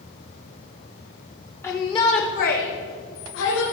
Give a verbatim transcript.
I'm not afraid. I will